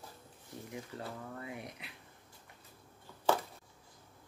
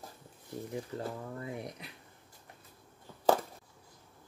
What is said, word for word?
ตีเรียบร้อย